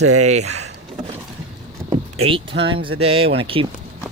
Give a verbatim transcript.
say eight times a day. I want to keep